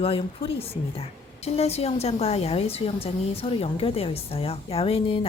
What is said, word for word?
유아용 풀이 있습니다. 실내 수영장과 야외 수영장이 서로 연결되어 있어요. 야외는